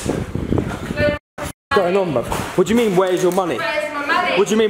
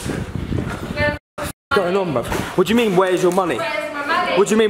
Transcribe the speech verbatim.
Got a number. What do you mean, where's your money? Where's my money? What do you mean?